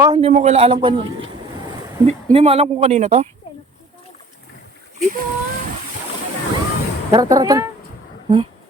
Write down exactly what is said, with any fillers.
Oh, hindi mo kailangan alam kung hindi, hindi mo alam kung kanino to? Dito. Tara, tara, tara. Huh?